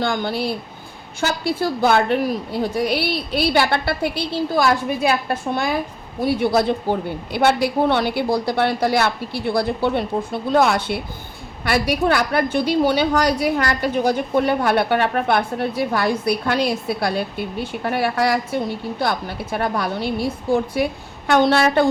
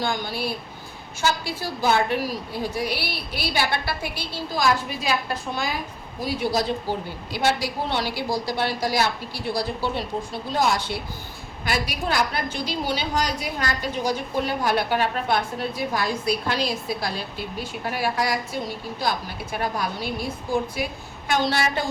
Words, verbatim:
না মানে সব কিছু বার্ডেন হচ্ছে এই এই ব্যাপারটা থেকেই কিন্তু আসবে যে একটা সময় উনি যোগাযোগ করবেন। এবার দেখুন অনেকে বলতে পারেন তাহলে আপনি কি যোগাযোগ করবেন, প্রশ্নগুলো আসে। আর দেখুন আপনার যদি মনে হয় যে হ্যাঁ একটা যোগাযোগ করলে ভালো, কারণ আপনার পার্সোনাল যে ভাইস এখানে এসছে কালেকটিভলি, সেখানে দেখা যাচ্ছে উনি কিন্তু আপনাকে ছাড়া ভালো নেই, মিস করছে। হ্যাঁ ওনার একটা